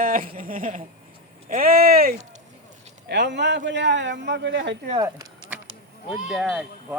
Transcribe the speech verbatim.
এই এম্মা করে এম্মা করে হাইতে ওই দেখ